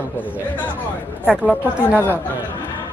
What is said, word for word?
এক লক্ষ তিন হাজার।